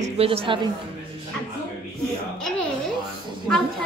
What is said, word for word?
We're just having... It is.